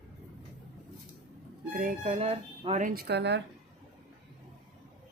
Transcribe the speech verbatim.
grey color, orange color,